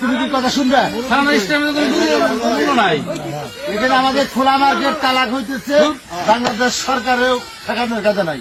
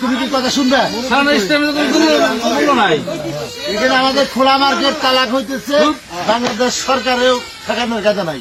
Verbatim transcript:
তুমি কি কথা শুনবে? এখানে আমাদের খোলা মার্কেট তালাক হইতেছে, বাংলাদেশ সরকারেও টাকা কাজে নাই।